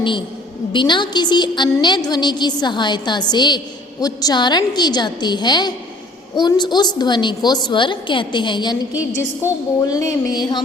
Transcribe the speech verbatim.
बिना किसी अन्य ध्वनि की सहायता से उच्चारण की जाती है उन उस ध्वनि को स्वर कहते हैं। यानी कि जिसको बोलने में हम